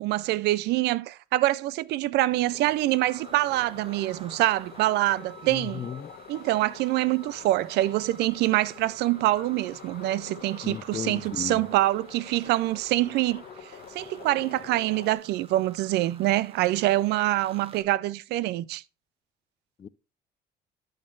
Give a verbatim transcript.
uma cervejinha. Agora, se você pedir pra mim assim: "Aline, mas e balada mesmo, sabe, balada, tem?". Uhum. Então, aqui não é muito forte, aí você tem que ir mais pra São Paulo mesmo, né, você tem que ir para o centro de São Entendi. Paulo, que fica uns cento e cento e quarenta quilômetros daqui, vamos dizer, né, aí já é uma uma pegada diferente.